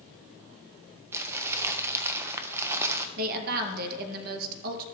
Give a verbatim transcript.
They abounded in the most ultra